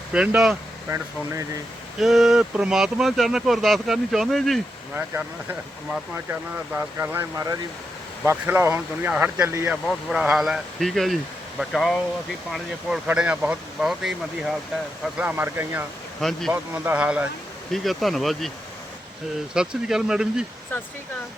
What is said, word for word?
ਪਿੰਡ ਪਿੰਡ ਸੋਨੇ ਜੀ। ਇਹ ਪ੍ਰਮਾਤਮਾ ਚਰਨ ਕੋ ਅਰਦਾਸ ਕਰਨੀ ਚਾਹੁੰਦੇ ਜੀ? ਮੈਂ ਚਰਨ ਪ੍ਰਮਾਤਮਾ ਚਰਨ ਅਰਦਾਸ ਕਰਨਾ ਮਹਾਰਾਜ ਜੀ ਬਖਸ਼ ਲਓ। ਹੁਣ ਦੁਨੀਆ ਹੜ ਚੱਲੀ ਆ, ਬਹੁਤ ਬੁਰਾ ਹਾਲ ਹੈ। ਠੀਕ ਹੈ ਜੀ, ਬਚਾਓ। ਅਸੀਂ ਪਾਣੀ ਦੇ ਕੋਲ ਖੜੇ ਆ, ਬਹੁਤ ਬਹੁਤ ਹੀ ਮੰਦੀ ਹਾਲਤ ਹੈ, ਫਸਲਾਂ ਮਰ ਗਈਆਂ। ਹਾਂਜੀ, ਬਹੁਤ ਮੰਦਾ ਹਾਲ ਹੈ। ਠੀਕ ਹੈ, ਧੰਨਵਾਦ ਜੀ। ਸਤਿ ਸ੍ਰੀ ਅਕਾਲ ਮੈਡਮ ਜੀ। ਸਤਿ ਸ੍ਰੀ ਅਕਾਲ।